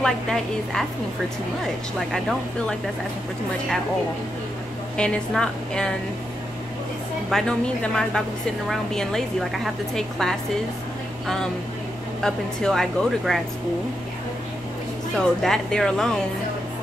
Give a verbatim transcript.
like that is asking for too much. Like, I don't feel like that's asking for too much at all. And it's not, and by no means am I about to be sitting around being lazy. Like, I have to take classes um, up until I go to grad school. So that there alone